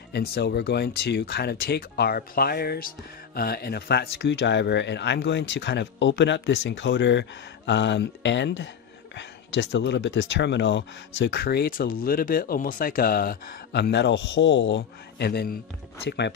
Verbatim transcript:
And so we're going to kind of take our pliers uh, and a flat screwdriver, and I'm going to kind of open up this encoder um, end just a little bit, this terminal, so it creates a little bit almost like a, a metal hole, and then take my